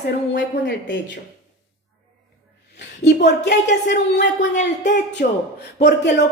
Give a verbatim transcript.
hacer un hueco en el techo. ¿Y por qué hay que hacer un hueco en el techo? Porque lo